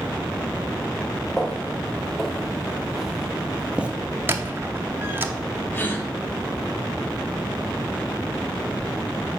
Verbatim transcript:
(no speech)